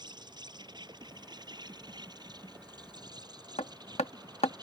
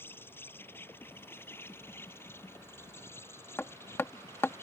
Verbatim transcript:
(no speech)